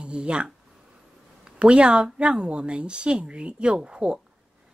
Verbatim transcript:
一样，不要让我们陷于诱惑，